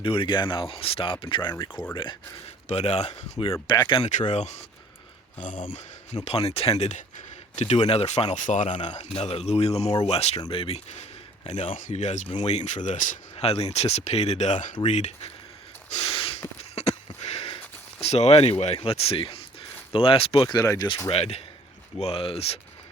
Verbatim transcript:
do it again, I'll stop and try and record it. But uh, we are back on the trail, um, no pun intended, to do another final thought on a, another Louis L'Amour Western, baby. I know, you guys have been waiting for this highly anticipated uh, read. So anyway, let's see. The last book that I just read was